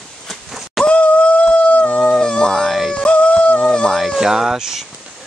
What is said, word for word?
Oh my, oh my gosh.